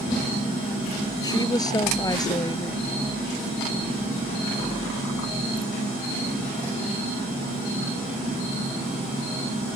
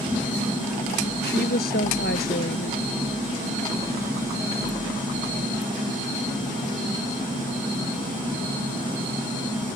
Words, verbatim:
He was self-isolated.